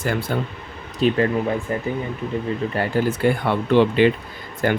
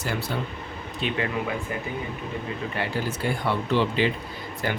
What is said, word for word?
Samsung keypad mobile setting, and today video title is guys how to update Samsung